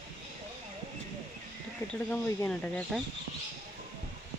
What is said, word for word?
Ticket എടുക്കാൻ പോയിക്കാണ് കേട്ടോ ചേട്ടൻ.